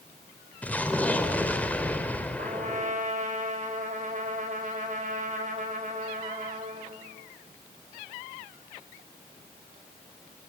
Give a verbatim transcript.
(no speech)